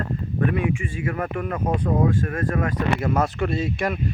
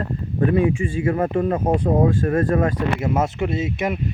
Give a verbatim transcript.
bir ming uch yuz yigirma tonna hosil olish rejalashtirilgan. Mazkur ekin